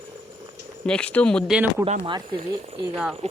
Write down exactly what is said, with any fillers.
Next ಮುದ್ದೆನೂ ಕೂಡ ಮಾಡ್ತೀವಿ. ಈಗ